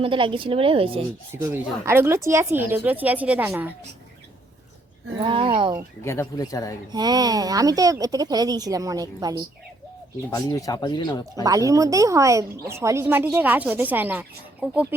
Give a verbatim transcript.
মধ্যে লাগিয়েছিল বলে হয়েছে। আর ওগুলো চিয়া সিড, ওগুলো চিয়া সিডের দানা। ওয়াও, গাঁদা ফুলের চারা। হ্যাঁ, আমি তো এর থেকে ফেলে দিয়েছিলাম অনেক বালি। বালি চাপা দিলে না, বালির মধ্যেই হয়, সলিড মাটিতে গাছ হতে চায় না। কোকোপি